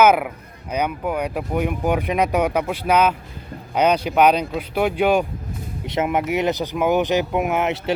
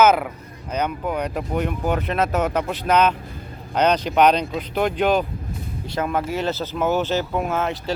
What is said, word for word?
Ayan po, ito po yung portion na to, tapos na. Ayan si paring Custodio, isang magilas sa mahusay pong uh, steel